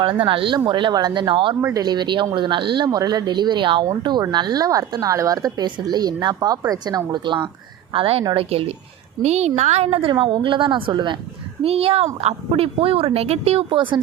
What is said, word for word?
வளர்ந்து நல்ல முறையில் வளர்ந்து நார்மல் டெலிவரியாக உங்களுக்கு நல்ல முறையில் டெலிவரி ஆகும்ன்ட்டு ஒரு நல்ல வார்த்தை நாலு வார்த்தை பேசுறதுல என்னப்பா பிரச்சனை உங்களுக்குலாம்? அதான் என்னோடய கேள்வி. நீ நான் என்ன தெரியுமா, உங்களை தான் நான் சொல்லுவேன், நீ ஏன் அப்படி போய் ஒரு நெகட்டிவ் பர்சன்